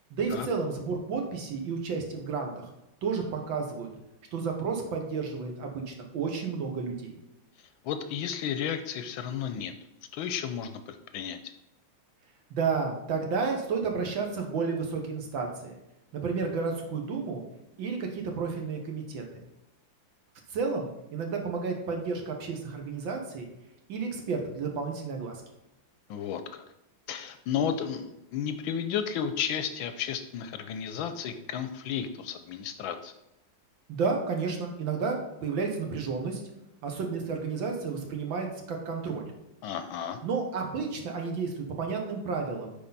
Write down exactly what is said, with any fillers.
Да и в Да. целом сбор подписей и участие в грантах тоже показывают, что запрос поддерживает обычно очень много людей. Вот если реакции все равно нет, что еще можно предпринять? Да, тогда стоит обращаться в более высокие инстанции, например, городскую думу или какие-то профильные комитеты. В целом, иногда помогает поддержка общественных организаций или экспертов для дополнительной огласки. Вот как. Но вот м, не приведет ли участие общественных организаций к конфликту с администрацией? Да, конечно, иногда появляется напряженность, особенно если организация воспринимается как контроль. Ага. Но обычно они действуют по понятным правилам